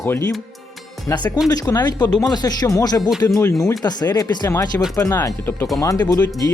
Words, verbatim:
голів. На секундочку навіть подумалося, що може бути нуль нуль та серія після матчевих пенальті, тобто команди будуть діяти